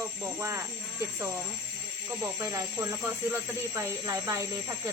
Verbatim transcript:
บอกว่าเจ็ดสองก็บอกไปหลายคนแล้วก็ซื้อลอตเตอรี่ไปหลายใบเลยถ้าเกิด